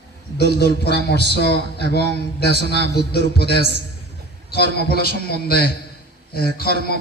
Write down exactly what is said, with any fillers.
দোল দোল পরামর্শ এবং দেশনা বুদ্ধর উপদেশ কর্মফল সম্বন্ধে কর্ম